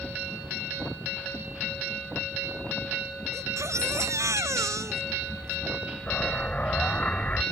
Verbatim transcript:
(no speech)